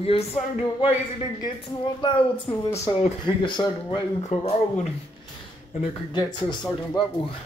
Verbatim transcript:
You're certain ways it didn't get too low to it, so you're certain way we could roll with them, and it could get to a certain level.